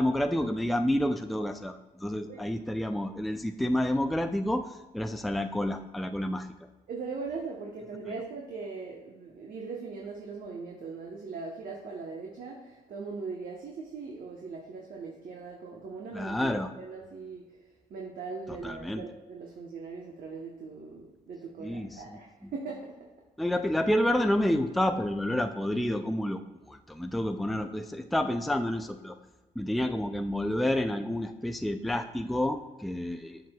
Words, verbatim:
democrático que me diga a mí lo que yo tengo que hacer. Entonces ahí estaríamos en el sistema democrático gracias a la cola, a la cola mágica. Está muy buena esa, porque tendrías que ir definiendo así los movimientos, ¿no? Si la giras para la derecha, todo el mundo diría sí, sí, sí, o si la giras para la izquierda, como, como una claro. así mental Totalmente. De, de los funcionarios a través de tu, de tu cola. Sí, sí. No, y la, la piel verde no me disgustaba, pero el olor a podrido, ¿cómo lo oculto? Me tengo que poner, estaba pensando en eso, pero me tenía como que envolver en alguna especie de plástico que